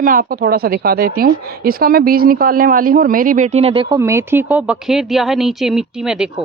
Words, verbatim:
मैं आपको थोड़ा सा दिखा देती हूँ। इसका मैं बीज निकालने वाली हूँ और मेरी बेटी ने देखो मेथी को बखेर दिया है नीचे मिट्टी में। देखो